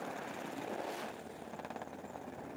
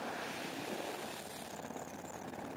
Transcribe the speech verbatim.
(no speech)